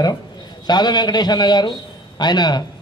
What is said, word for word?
సాధు వెంకటేష్ అన్న గారు ఆయన